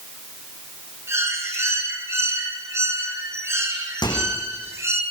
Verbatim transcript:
(no speech)